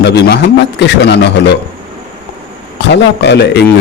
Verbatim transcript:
নবী মুহাম্মদকে শোনানো হলো খালাকাল